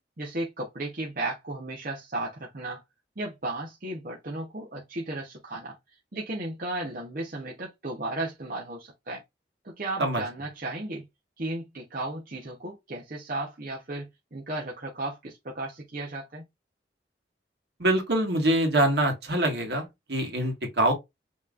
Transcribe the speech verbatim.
जैसे कपड़े के बैग को हमेशा साथ रखना या बांस के बर्तनों को अच्छी तरह सुखाना, लेकिन इनका लंबे समय तक दोबारा इस्तेमाल हो सकता है। तो क्या आप समझ जानना गया। चाहेंगे कि इन टिकाऊ चीजों को कैसे साफ या फिर इनका रखरखाव किस प्रकार से किया जाता है? बिल्कुल, मुझे जानना अच्छा लगेगा कि इन टिकाऊ